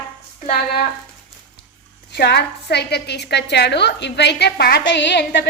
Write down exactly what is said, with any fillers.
లాగా షార్క్స్ అయితే తీసుకొచ్చాడు. ఇవైతే పాతవి, ఎంత